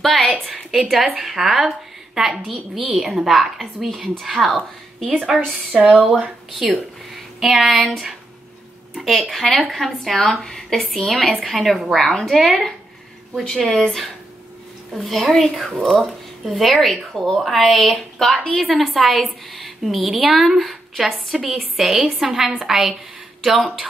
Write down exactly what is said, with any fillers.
but it does have that deep V in the back, as we can tell. These are so cute, and it kind of comes down, the seam is kind of rounded, which is very cool, very cool. I got these in a size medium just to be safe. Sometimes I don't